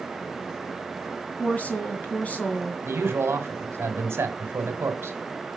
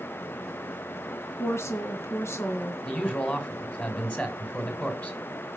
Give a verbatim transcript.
Poor soul, poor soul. The usual offerings had been set before the corpse.